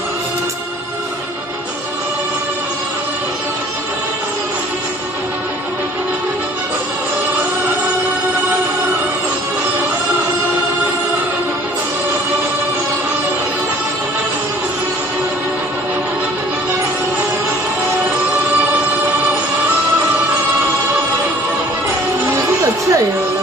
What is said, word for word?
अच्छा है।